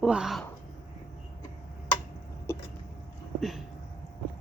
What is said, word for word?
Wow.